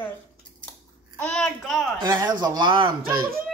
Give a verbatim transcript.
Oh my God. And it has a lime taste.